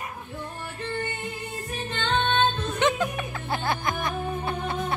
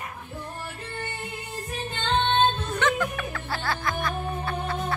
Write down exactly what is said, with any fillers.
You're the reason I believe in love.